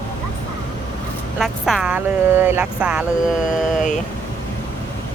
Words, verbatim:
รักษาเลยรักษาเลย